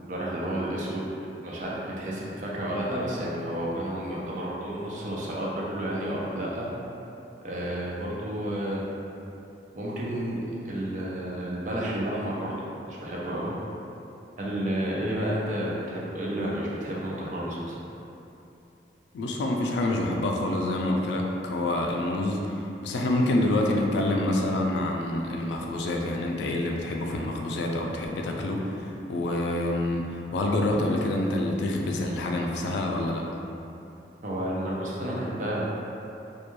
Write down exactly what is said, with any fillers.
الواحد اللي هو نِفْسه مش عارف بيتحسب فاكهة والّا لأ، بس يعني هو بينهم يعتبر برضه نُص، نُص، أوقات باكله يعني أوقات لأ. آآ برضه ممكن ال البلح الأحمر برضه مش باحبه أوي. هل إيه بقى أنت بتحب إيه اللي مش بتحبه أنت خالص مثلًا؟ بُص، هو ما فيش حاجة مش باحبها خالص زي ما قُلت لك، هو الموز. بس إحنا ممكن دلوقتي نتكلم مثلًا عن المخبوزات، يعني أنت إيه اللي بتحبه في المخبوزات أو بتحب تاكله؟ وآمم، وهل جرّبت قبل كده أنت اللي تخبز الحاجة نفسها والّا لأ؟ هو المخبوزات أنا باحبها